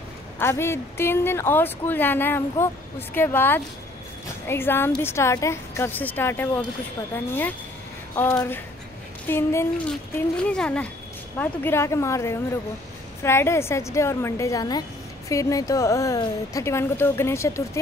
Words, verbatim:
अभी तीन दिन और स्कूल जाना है हमको, उसके बाद एग्ज़ाम भी स्टार्ट है। कब से स्टार्ट है वो अभी कुछ पता नहीं है। और तीन दिन तीन दिन ही जाना है। भाई तो गिरा के मार देगा मेरे को। फ्राइडे, सैटरडे और मंडे जाना है। फिर नहीं तो थर्टी वन को तो गणेश चतुर्थी।